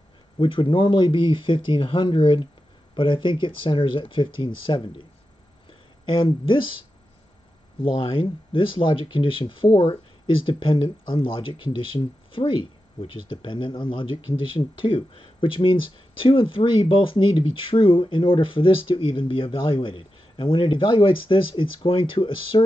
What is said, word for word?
which would normally be fifteen hundred, but I think it centers at fifteen seventy. And this line, this logic condition four, is dependent on logic condition three, which is dependent on logic condition two, which means two and three both need to be true in order for this to even be evaluated. And when it evaluates this, it's going to assert